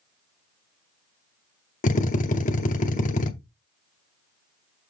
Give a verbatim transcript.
(no speech)